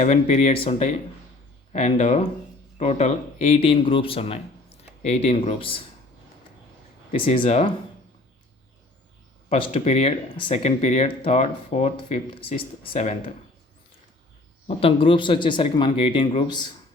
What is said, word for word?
Seven periods ఉంటాయి and total eighteen groups ఉన్నాయి, eighteen groups. This is a first period, second period, third, fourth, fifth, sixth, seventh. మొత్తం groups వచ్చేసరికి మనకి eighteen groups.